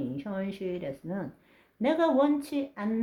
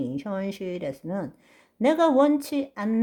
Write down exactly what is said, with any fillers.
현실에서는 내가 원치 않는